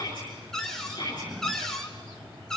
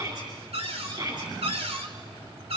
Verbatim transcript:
(no speech)